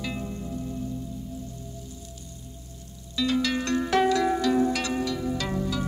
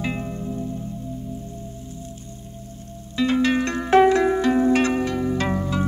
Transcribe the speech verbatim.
(no speech)